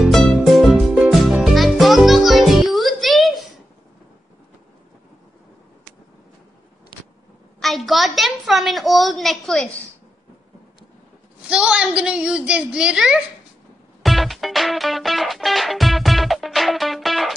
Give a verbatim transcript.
I'm also going to use these. I got them from an old necklace. So I'm going to use this glitter.